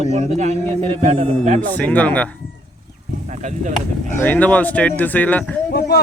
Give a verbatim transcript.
சிங்கிள்ங்க இந்த பால் ஸ்ட்ரெயிட் திசையில்